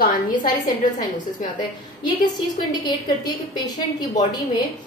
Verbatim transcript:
कान, ये सारे central cyanosis में आता है। ये किस चीज को इंडिकेट करती है कि पेशेंट की बॉडी में